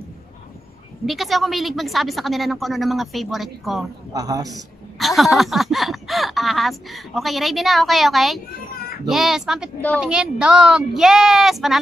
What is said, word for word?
Hindi kasi ako mahilig magsabi sa kanila ng kung ano ng mga favorite ko. Ahas. Ahas. Okay, ready na. Okay, okay. Dog. Yes, pampit dog. Patingin, dog. Yes, panalo.